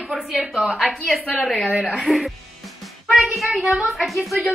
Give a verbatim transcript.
Por cierto, aquí está la regadera. Por aquí caminamos, aquí estoy yo